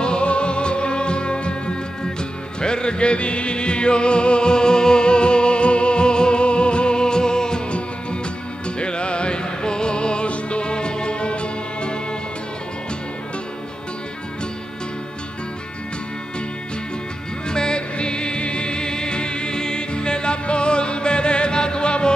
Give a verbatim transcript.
perché Dio te l'ha imposto. Metti nella polvere la tua voce